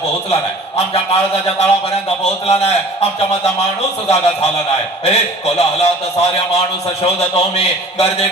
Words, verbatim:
पोहोचला नाही, आमच्या काळजाच्या तळापर्यंत पोहोचला नाही, आमच्या मधला माणूस जागा झाला नाही. हे कोलाहलात साऱ्या माणूस शोधतो मी गर्दे